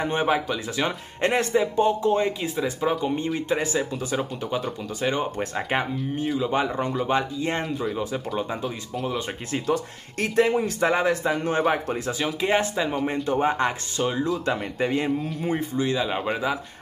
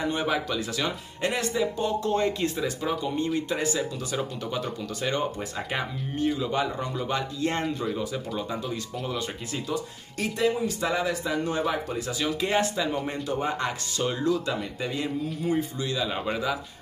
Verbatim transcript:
nueva actualización en este Poco X tres Pro con M I U I trece punto cero punto cuatro punto cero. Pues acá M I U I global, ROM global y Android doce, por lo tanto dispongo de los requisitos y tengo instalada esta nueva actualización que hasta el momento va absolutamente bien, muy fluida la verdad.